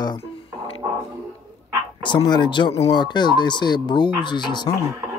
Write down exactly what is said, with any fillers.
Uh, somebody jumped on R. Kelly. They said bruises or something.